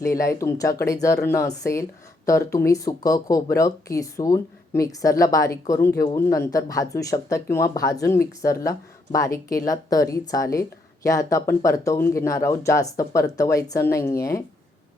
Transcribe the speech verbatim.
घेतलेला आहे. तुमच्याकडे जर नसेल तर तुम्ही सुकं खोबरं किसून मिक्सरला बारीक करून घेऊन नंतर भाजू शकता किंवा भाजून मिक्सरला बारीक केला तरी चालेल. ह्या आता आपण परतवून घेणार आहोत, जास्त परतवायचं नाही आहे.